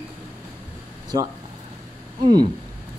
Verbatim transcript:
是吧？嗯。